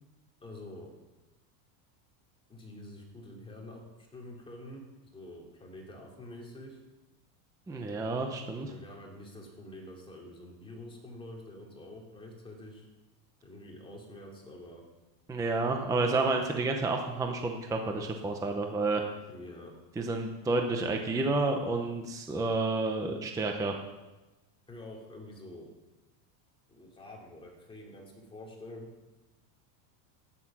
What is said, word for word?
Also, die sich gut in Herden abstimmen können, so Planet der Affen mäßig. Ja, stimmt. Und wir haben halt nicht das Problem, dass da irgendwie so ein Virus rumläuft, der uns auch gleichzeitig irgendwie ausmerzt, aber Ja, aber ich sag mal, intelligente Affen haben schon körperliche Vorteile, weil ja. die sind deutlich agiler und äh, stärker. Ich kann mir auch irgendwie so Raben oder Krähen ganz gut vorstellen.